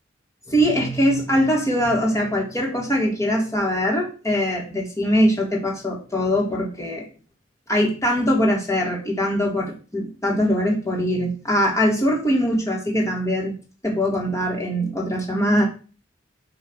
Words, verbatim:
Sí, es que es alta ciudad, o sea, cualquier cosa que quieras saber, eh, decime y yo te paso todo porque hay tanto por hacer y tanto por, tantos lugares por ir. A- al sur fui mucho, así que también te puedo contar en otra llamada.